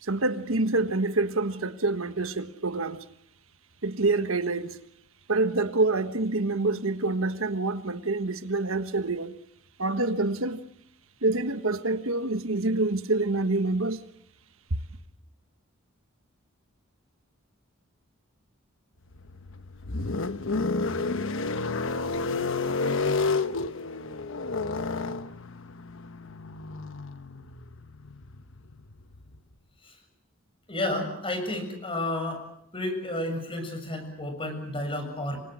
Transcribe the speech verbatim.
Sometimes teams will benefit from structured mentorship programs with clear guidelines. But at the core, I think team members need to understand what maintaining discipline helps everyone, not just themselves. Do you think the perspective is easy to instill in our new members? Yeah, I think uh, pre- uh, influences an open dialogue or